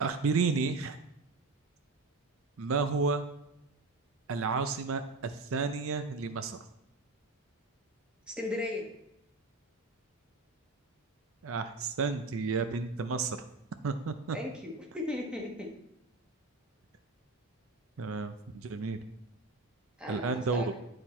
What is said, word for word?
أخبريني ما هو العاصمة الثانية لمصر؟ اسكندرية. أحسنتي يا بنت مصر. Thank you. تمام، جميل. الآن دورك.